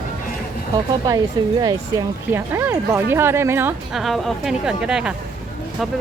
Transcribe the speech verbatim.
เขาเข้าไปซื้อไอ้เซียงเพียงเอ้ยบอกยี่ห้อได้ไหมเนาะเอาเอาเอาแค่นี้ก่อนก็ได้ค่ะเขาไป